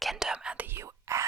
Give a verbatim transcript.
Kingdom and the U